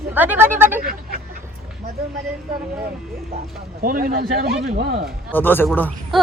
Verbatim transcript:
ಬನ್ನಿ ಬನ್ನಿ ಬನ್ನಿ ದೋಸೆ ಕೊಡು.